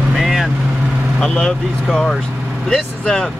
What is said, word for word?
Man, I love these cars. This is a